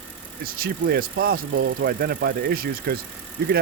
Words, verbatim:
as cheaply as possible to identify the issues, because you could have